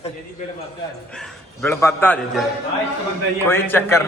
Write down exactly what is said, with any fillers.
bill ਵੱਧਦਾ ਜੀ ਕੋਈ ਚੱਕਰ